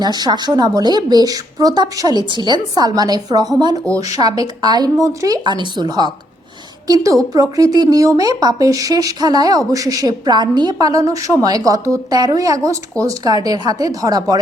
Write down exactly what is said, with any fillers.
শাসনামলে বেশ প্রতাপশালী ছিলেন সালমান এফ রহমান ও সাবেক আইনমন্ত্রী আনিসুল হক, কিন্তু প্রকৃতির নিয়মে পাপের শেষ খেলায় অবশেষে প্রাণ নিয়ে পালানোর সময় গত তেরোই আগস্ট কোস্টগার্ডের হাতে ধরা পড়ে